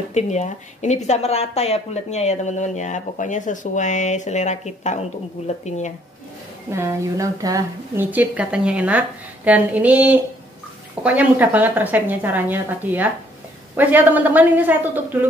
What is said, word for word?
ya. Ini bisa merata ya bulatnya ya teman-teman ya. Pokoknya sesuai selera kita untuk buletinnya. Nah, Yuna udah ngicip katanya enak. Dan ini pokoknya mudah banget resepnya caranya tadi ya. Wes ya teman-teman, ini saya tutup dulu